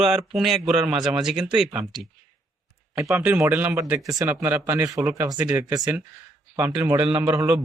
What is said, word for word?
আর পুনে এক গোড়ার মাঝামাঝি কিন্তু এই পাম্পটি। এই পাম্পটির মডেল নাম্বার দেখতেছেন আপনারা, পানির ফ্লো ক্যাপাসিটি দেখতেছেন, পাম্পটির মডেল নাম্বার হলো